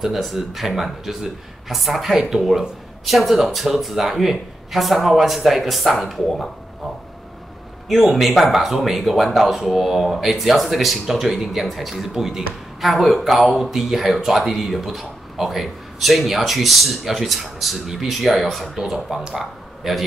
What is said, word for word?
真的是太慢了，就是它刹太多了。像这种车子啊，因为它三号弯是在一个上坡嘛，哦，因为我们没办法说每一个弯道说，哎，只要是这个形状就一定这样踩，其实不一定，它会有高低还有抓地力的不同 ，OK， 所以你要去试，要去尝试，你必须要有很多种方法。